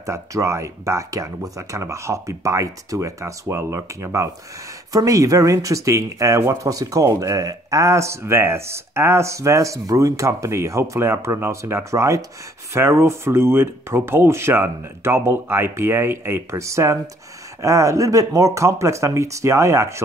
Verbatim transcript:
that dry back end with a kind of a hoppy bite to it as well lurking about. For me, very interesting. Uh, what was it called? Uh, Asves. Asves Brewing Company. Hopefully I'm pronouncing that right. Ferrofluid Propulsion. Double I P A, eight percent. Uh, a little bit more complex than meets the eye actually.